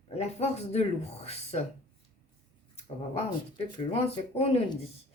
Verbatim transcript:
la force de l'ours. On va voir un petit peu plus loin ce qu'on nous dit.